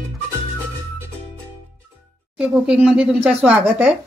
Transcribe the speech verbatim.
Cooking मध्ये तुमचं स्वागत आहे।